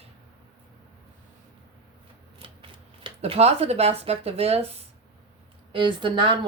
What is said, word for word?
The positive aspect of this is the nine